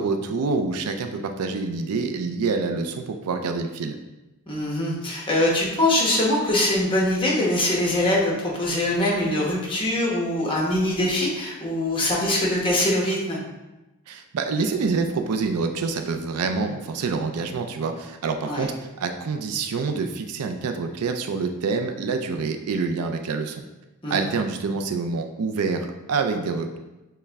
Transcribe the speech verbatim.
retour où chacun peut partager une idée liée à la leçon pour pouvoir garder le fil. Mmh. Heu, tu penses justement que c'est une bonne idée de laisser les élèves proposer eux-mêmes une rupture ou un mini défi ou ça risque de casser le rythme? Bah, laisser les élèves proposer une rupture, ça peut vraiment renforcer leur engagement, tu vois. Alors par contre, Ouais. à condition de fixer un cadre clair sur le thème, la durée et le lien avec la leçon. Mmh. Alterne justement ces moments ouverts avec des, re-